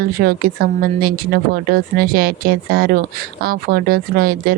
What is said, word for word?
షోకి సంబంధించిన ఫొటోస్ ను షేర్ చేశారు. ఆ ఫొటోస్ లో ఇద్దరు